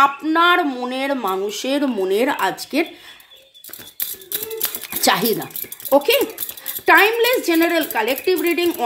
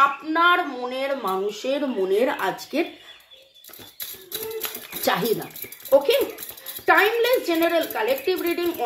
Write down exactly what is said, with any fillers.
আপনার মনের মানুষের মনের আজকের চাহিদা। ওকে, টাইমলেস জেনারেল কালেকটিভ রিডিং